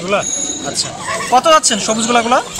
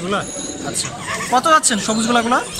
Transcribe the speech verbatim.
আচ্ছা কত যাচ্ছেন সবুজ গোলাগুলো?